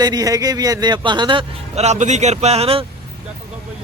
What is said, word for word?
ਨਹੀਂ ਹੈਗੇ ਵੀ ਇੰਨੇ ਆਪਾਂ ਹਨਾ ਰੱਬ ਦੀ ਕਿਰਪਾ ਹਨਾ।